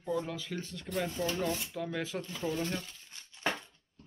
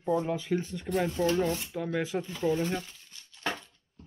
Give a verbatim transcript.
Boller. Hilsen skal man bolle op. Der er masser af de boller her.